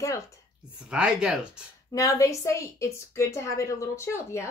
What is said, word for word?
Geld. Zwei Geld. Now, they say it's good to have it a little chilled, yeah?